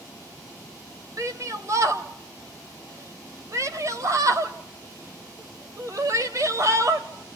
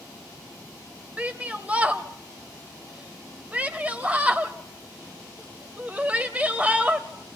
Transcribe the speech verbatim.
Leave me alone! Leave me alone! Leave me alone!